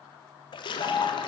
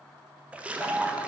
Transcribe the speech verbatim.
(no speech)